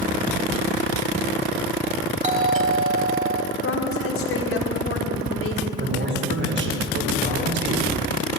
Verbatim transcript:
From his head straight up important amazing.